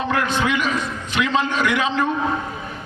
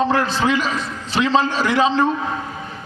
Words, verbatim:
Comrade Sriman Riramlu,